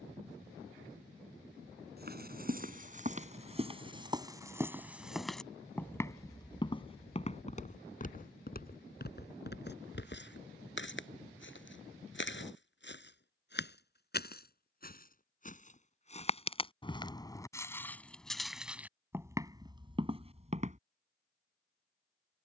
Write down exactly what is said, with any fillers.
(no speech)